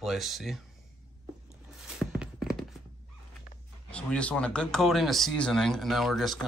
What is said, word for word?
plessy. So we just want a good coating of seasoning, and now we're just gonna